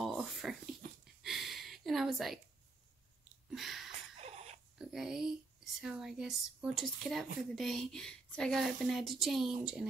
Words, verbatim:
all over me. And I was like, okay, so I guess we'll just get up for the day. So I got up and had to change, and